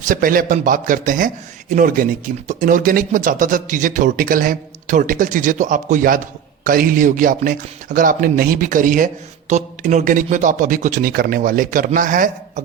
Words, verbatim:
सबसे पहले अपन बात करते हैं इनऑर्गेनिक की। तो इनऑर्गेनिक में ज़्यादातर चीज़ें थ्योरेटिकल हैं। थ्योरेटिकल चीज़ें तो आपको याद कर ही ली होगी आपने। अगर आपने नहीं भी करी है तो इनऑर्गेनिक में तो आप अभी कुछ नहीं करने वाले। करना है